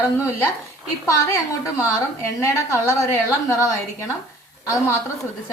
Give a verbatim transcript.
ഒന്നുമില്ല. ഈ പത അങ്ങോട്ട് മാറും. എണ്ണയുടെ കളർ ഒരു ഇളം നിറമായിരിക്കണം. അത് മാത്രം ശ്രദ്ധിച്ചാൽ